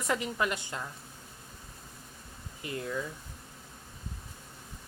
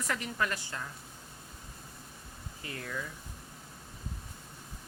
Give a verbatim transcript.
Isa din pala siya. Here.